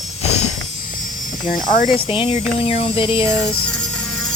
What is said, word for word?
If you're an artist and you're doing your own videos,